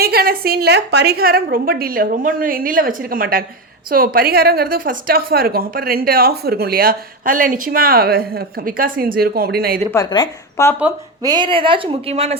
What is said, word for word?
இன்னைக்கான சீனில் பரிகாரம் ரொம்ப டீல ரொம்ப இன்னில வச்சுருக்க மாட்டாங்க. ஸோ பரிகாரங்கிறது ஃபஸ்ட் ஆஃபாக இருக்கும், அப்புறம் ரெண்டு ஆஃப் இருக்கும் இல்லையா, அதில் நிச்சயமாக விகாஸ் சீன்ஸ் இருக்கும் அப்படின்னு நான் எதிர்பார்க்குறேன். பார்ப்போம். வேறு ஏதாச்சும் முக்கியமான